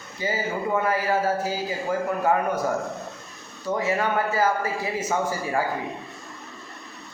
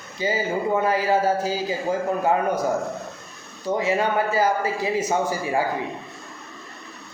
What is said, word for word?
કે લૂંટવાના ઈરાદાથી કે કોઈ પણ કારણોસર, તો એના માટે આપણે કેવી સાવચેતી રાખવી?